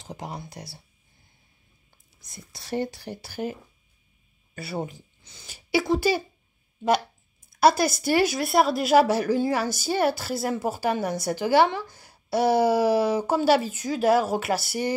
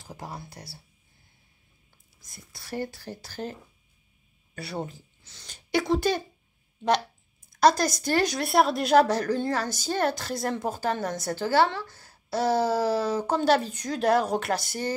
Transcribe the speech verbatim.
entre parenthèses. C'est très, très, très joli. Écoutez, bah, à tester, je vais faire déjà bah, le nuancier, hein, très important dans cette gamme. Euh, comme d'habitude, hein, reclasser.